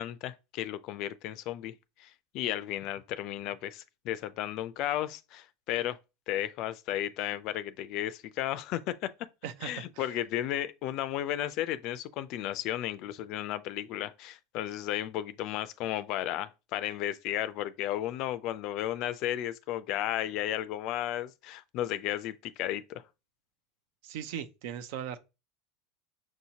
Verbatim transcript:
que lo convierte en zombie y al final termina pues desatando un caos, pero te dejo hasta ahí también para que te quedes picado porque tiene una muy buena serie, tiene su continuación e incluso tiene una película, entonces hay un poquito más como para para investigar porque a uno cuando ve una serie es como que ay, hay algo más, no se queda así picadito. Sí, sí, tienes toda la